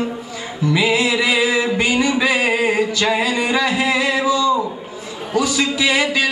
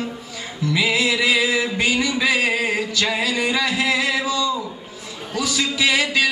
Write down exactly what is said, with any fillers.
मेरे बिन बेचैन रहे वो, उसके दिल